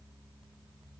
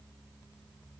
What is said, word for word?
(no speech)